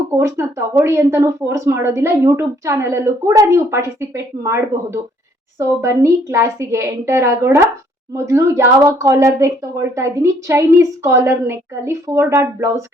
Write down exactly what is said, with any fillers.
ಕೋರ್ಸ್ನ ತಗೊಳ್ಳಿ ಅಂತಲೂ ಫೋರ್ಸ್ ಮಾಡೋದಿಲ್ಲ. ಯೂಟ್ಯೂಬ್ ಚಾನಲಲ್ಲೂ ಕೂಡ ನೀವು ಪಾರ್ಟಿಸಿಪೇಟ್ ಮಾಡಬಹುದು. ಸೊ ಬನ್ನಿ ಕ್ಲಾಸಿಗೆ ಎಂಟರ್ ಆಗೋಣ. ಮೊದಲು ಯಾವ ಕಾಲರ್ ನೆಕ್ ತೊಗೊಳ್ತಾ ಇದ್ದೀನಿ, Chinese collar ನೆಕ್ಕಲ್ಲಿ four dot blouse